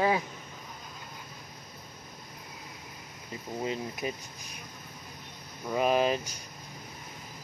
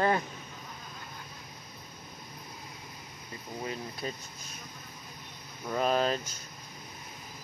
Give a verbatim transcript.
People win, catch, ride.